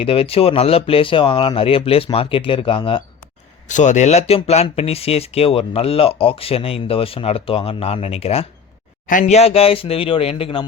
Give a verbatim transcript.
இதை வச்சு ஒரு நல்ல பிளேஸே வாங்கலாம். நிறைய பிளேஸ் மார்க்கெட்லேயே இருக்காங்க. ஸோ அது எல்லாத்தையும் பிளான் பண்ணி சிஎஸ்கே ஒரு நல்ல ஆக்ஷனை இந்த வருஷம் நடத்துவாங்கன்னு நான் நினைக்கிறேன். அண்ட் யா கைஸ், இந்த வீடியோட எண்டுக்கு நம்ம